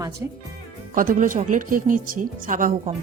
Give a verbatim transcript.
আছে। কতগুলো chocolate cake নিচ্ছি, সাবাহু কম।